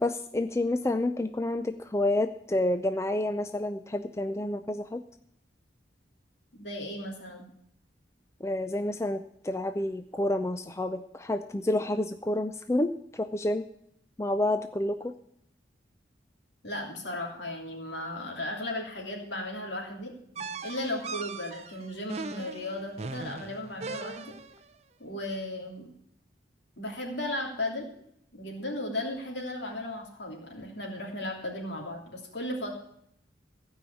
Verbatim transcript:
بس انتي مثلا ممكن يكون عندك هوايات جماعية مثلا بتحبي تعمليها مع كذا حد؟ زي ايه مثلا؟ آه، زي مثلا تلعبي كورة مع صحابك، حاجة تنزلوا حجز كورة مثلا تروحوا جيم مع بعض كلكم. لا بصراحة يعني ما اغلب الحاجات بعملها لوحدي، الا لو خروجه، لكن جيم رياضة كده لا غالبا بعملها لوحدي. وبحب العب بادل جدا، وده الحاجة اللي انا بعملها مع صحابي بقى، ان احنا بنروح نلعب بادل مع بعض بس كل فترة.